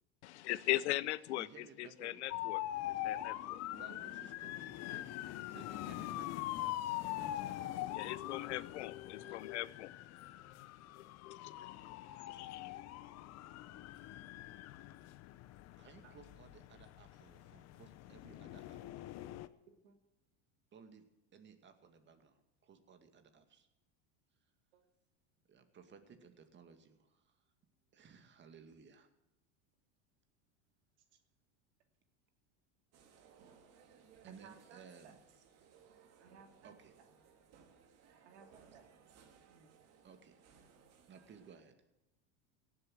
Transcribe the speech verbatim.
It's, it's her network. It's, it's her network. It's her network. Yeah, it's from her phone. It's from her phone. Prophetic and technology. Hallelujah. And I have then, uh, I have okay. I have that. Okay. Now please go ahead.